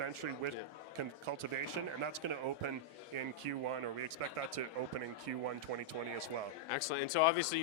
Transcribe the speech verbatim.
eventually with yeah. cultivation, and that's going to open in Q one, or we expect that to open in Q one twenty twenty as well. Excellent. And so obviously